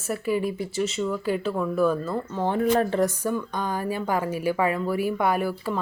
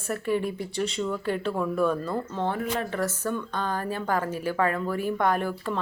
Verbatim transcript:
ഡ്രസ്സൊക്കെ ഇടിപ്പിച്ചു, ഷൂ ഒക്കെ ഇട്ട് കൊണ്ടുവന്നു. മോനുള്ള ഡ്രസ്സും ഞാൻ പറഞ്ഞില്ലേ പഴംപൊരിയും പാലും ഒക്കെ